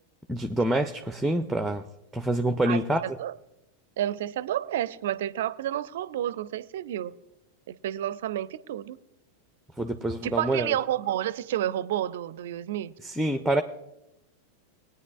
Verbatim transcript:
de doméstico, assim, pra, pra fazer companhia Ai, em é casa? do... eu não sei se é doméstico, mas ele tava fazendo uns robôs, não sei se você viu. Ele fez o lançamento e tudo. Vou, depois eu vou dar Tipo uma aquele olhada. Eu, Robô. Já assistiu Eu, Robô do, do Will Smith? Sim, parece.